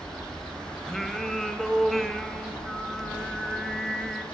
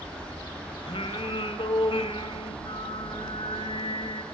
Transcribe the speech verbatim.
(no speech)